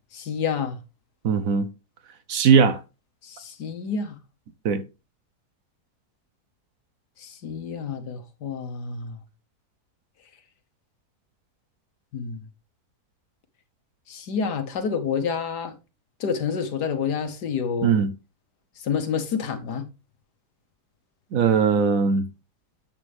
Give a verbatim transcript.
西亚，嗯哼，西亚，西亚，对，西亚的话，嗯，西亚它这个国家，这个城市所在的国家是有嗯什么什么斯坦吗？嗯。